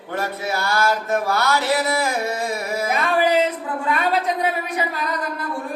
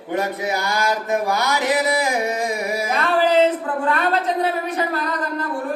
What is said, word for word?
कुळक्षयार्थ वाढेल त्यावेळेस प्रभू रामचंद्र विभीषण महाराजांना बोलू